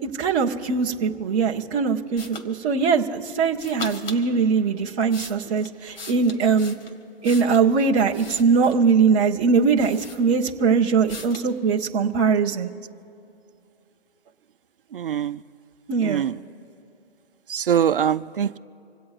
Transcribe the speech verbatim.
it kind of kills people. Yeah, it kind of kills people. So yes, society has really, really redefined success in um in a way that it's not really nice. In a way that it creates pressure, it also creates comparison. Yeah. So um, thank